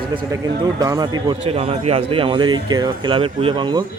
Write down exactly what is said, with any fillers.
সেটা কিন্তু ডান হাতি পড়ছে। ডান হাতি আসলেই আমাদের এই ক্লাবের পুজো পাঙ্গ